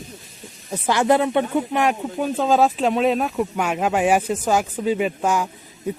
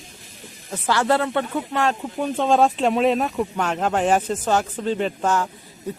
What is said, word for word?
साधारण पण खूप महाग, खूप उंचावर असल्यामुळे ना खूप महाग. हा बाई असे सॉक्स बी भेटता.